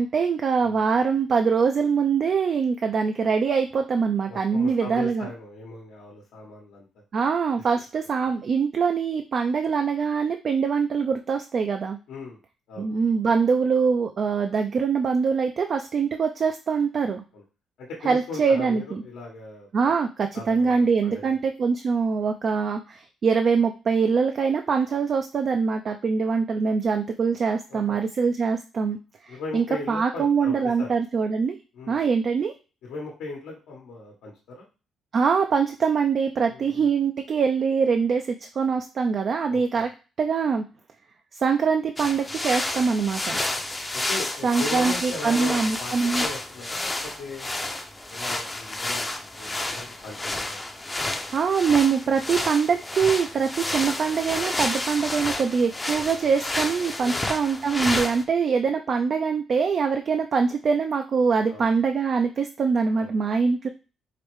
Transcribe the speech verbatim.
అంటే ఇంకా వారం, పది రోజుల ముందే ఇంకా దానికి రెడీ అయిపోతామనమాట మొత్తం అన్ని స్టార్ట్ విధాలుగా. జేస్తారేమో ఏమేం గావాలో సామాన్లంతా ఆ! లిస్ట్. ఫస్ట్ సాం ఇంట్లోని పండగలనగానే పిండి వంటలు గుర్తొస్తాయి గదా! హ్మ్. అవును. హ్మ్. బంధువులు ఆహ్, దగ్గరున్న బంధువులైతే ఫస్ట్ ఇంటికొచ్చేస్తూ ఉంటారు. అవును. అంటే హెల్ప్ పిలుస్తుంటారా మీరు చేయడానికి. ఇలాగా ఆ! ఖచ్చితంగా అండి. సాధారణంగా ఎందుకంటే పండగలకి? కొంచెం ఒక ఇరవై, ముప్పై ఇళ్లలకైనా పంచాల్సొస్తదనమాట పిండి వంటలు. మేము జంతికలు చేస్తాం, ఓహో! అరిసెలు చేస్తాం. ఇరవై, ఇంకా ముప్పై ఇళ్ళకి పం పాకం ఆహ్, ఒకేసారి. ఉండలంటారు చూడండి. ఆ! హ్మ్. ఏంటండి? ఇరవై, ముప్పై ఇంట్లకి పం ఆహ్, పంచుతారా? ఆ! పంచుతామండి. ప్రతి హుహు. ఇంటికి ఎళ్లి రెండేసి ఇచ్చుకొనొస్తాం గదా! అది ఓకే. కరెక్ట్‌గా సంక్రాంతి పండగకి చేస్తామనమాట. అంటే ఎ సంక్రాంతి, దేవుళ్ళకి కనుమ, ఎవరైనా ముక్కనుమ పాకిస్తూ వస్తున్నారా? లేకపోతే ఎలాగా మీరేమన్నా ఇప్పుడు అందరికి పంచడమా? ఆ! మేము ప్రతి పండక్కి ప్రతి చిన్న పండగైనా, పెద్ద పండగైనా కొద్దిగా ఎక్కువగా చేసుకొని పంచుతా ఉంటామండి. అంటే ఏదైనా పండగంటే ఎవరికైనా పంచితేనే మాకు అది అవును. పండగ అనిపిస్తుందనమాట అవును. మా ఇంట్లో.